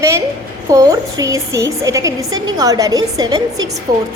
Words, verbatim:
seven four three six এটাকে descending অর্ডারে seven six four